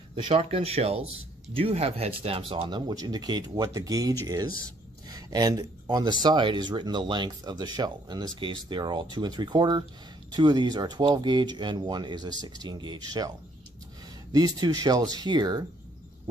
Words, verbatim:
The shotgun shells do have head stamps on them, which indicate what the gauge is, and on the side is written the length of the shell. In this case, they are all two and three quarter. Two of these are twelve gauge, and one is a sixteen gauge shell. These two shells here